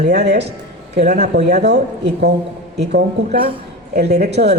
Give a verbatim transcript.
que lo han apoyado y, con, y conculca el derecho de